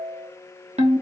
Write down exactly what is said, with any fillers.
(no speech)